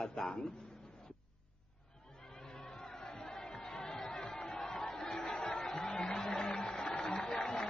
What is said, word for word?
Datang.